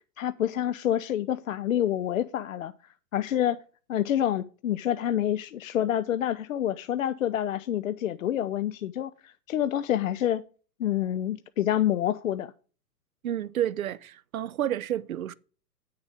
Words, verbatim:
它不像说是一个法律我违法了，而是，嗯，这种你说他没说说到做到，他说我说到做到了，是你的解读有问题，就这个东西还是，嗯，比较模糊的。嗯，对对，呃，或者是比如说